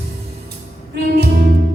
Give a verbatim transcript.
Printing